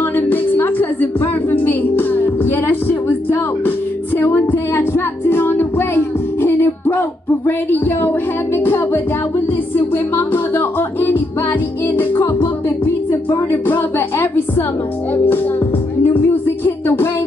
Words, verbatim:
on and mix, my cousin burned for me. Yeah, that shit was dope. Till one day I dropped it on the way and it broke. But radio had me covered. I would listen with my mother or anybody in the car, bumping beats and burning rubber every summer. Every summer. New music hit the wave.